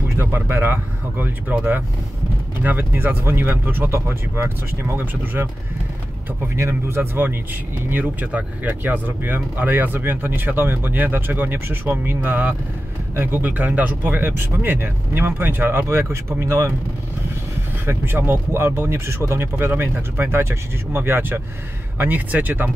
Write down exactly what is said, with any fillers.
pójść do barbera, ogolić brodę i nawet nie zadzwoniłem, to już o to chodzi, bo jak coś nie mogłem, przedłużyłem, to powinienem był zadzwonić i nie róbcie tak, jak ja zrobiłem, ale ja zrobiłem to nieświadomie, bo nie, dlaczego nie przyszło mi na Google kalendarzu powie, przypomnienie, nie mam pojęcia, albo jakoś pominąłem w jakimś amoku, albo nie przyszło do mnie powiadomienie, także pamiętajcie, jak się gdzieś umawiacie, a nie chcecie tam